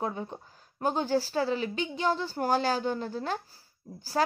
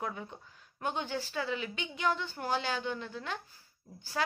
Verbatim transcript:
ಕೊಡಬೇಕು. ಮಗು ಜಸ್ಟ್ ಅದರಲ್ಲಿ ಬಿಗ್ ಯಾವುದು ಸ್ಮಾಲ್ ಯಾವುದು ಅನ್ನೋದನ್ನ